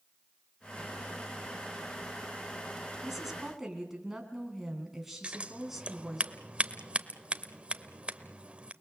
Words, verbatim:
Missus Cotterley did not know him if she supposed he was